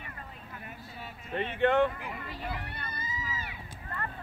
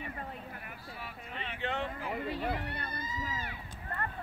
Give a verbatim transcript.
There you go.